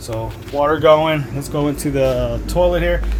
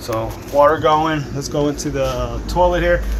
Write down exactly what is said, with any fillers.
So water going. Let's go into the toilet here.